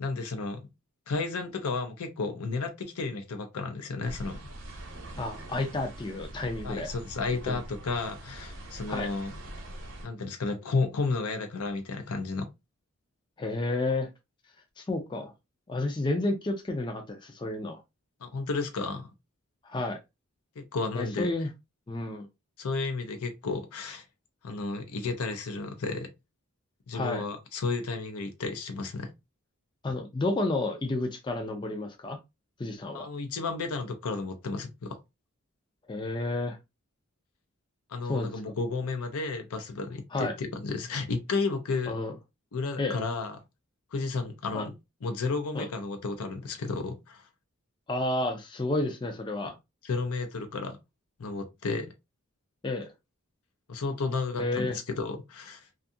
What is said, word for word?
なんでその、改ざんとかはもう結構もう狙ってきてるような人ばっかなんですよね。その、あ、開いたっていうタイミングはい、で。そうです。空いたとか、そはい。の、なんていうんですかね、こ混むのが嫌だからみたいな感じの。へえ、そうか。私全然気をつけてなかったです、そういうの。あ、本当ですか？は結構い。え、なんで、そういう、うん。そういう意味で結構、あの、行けたりするので、自分はい。はそういうタイミングで行ったりしてますね。あの、どこの入り口から登りますか？富士山あ、もは。う一番ベタなとこから登ってます、僕は。へえ、あの、なんかもうそうですか。ご合目までバスまで行ってっはい。ていう感じです。一回僕、うん。裏かええ、ら富士山、あの、はい。もうゼロ合目からうん。登ったことあるんですけど、ああ、すごいですね、それは。ゼロメートルから登って、え相当長かえ、ったんですへえ、けど、